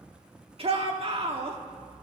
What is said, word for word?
Come on!